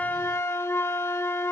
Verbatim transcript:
(no speech)